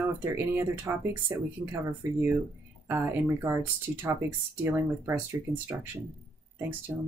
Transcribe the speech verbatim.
If there are any other topics that we can cover for you uh, in regards to topics dealing with breast reconstruction. Thanks, gentlemen.